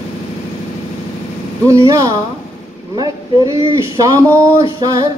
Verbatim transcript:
दुनिया मैं तेरी शामो शायर